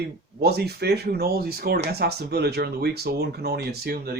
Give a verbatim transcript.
Was he fit? Who knows? He scored against Aston Villa during the week, so one can only assume that